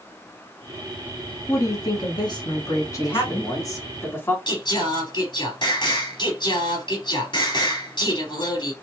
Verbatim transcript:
What do you think of this, my brave Jason? It happened once, but the fox... Good job, good job. Good job, good job. Tito Velody.